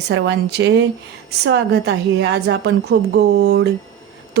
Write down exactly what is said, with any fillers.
सर्वांचे स्वागत आहे. आज आपण खूप गोड